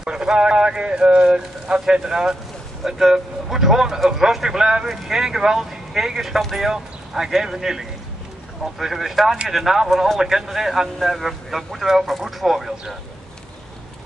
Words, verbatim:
Vragen, uh, et cetera. Het uh, moet gewoon rustig blijven, geen geweld, geen geschandeel en geen vernieling. Want we, we staan hier de naam van alle kinderen en uh, we, daar moeten wij ook een goed voorbeeld zijn.